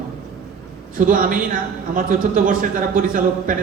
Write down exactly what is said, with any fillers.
শুধু আমিই না, আমার চতুর্থ বর্ষের যারা পরিচালক প্যানেল